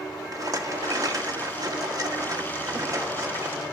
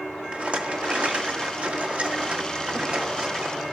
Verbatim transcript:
(no speech)